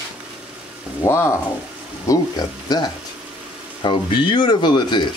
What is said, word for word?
Wow, look at that. How beautiful it is.